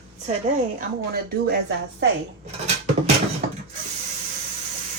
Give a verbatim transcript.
Today, I'm going to do as I say.